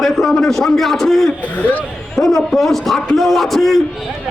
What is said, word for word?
তারেক রহমানের সঙ্গে আছি, কোন পোস্ট থাকলেও আছি।